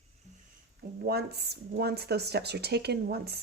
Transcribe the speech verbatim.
once once those steps are taken, once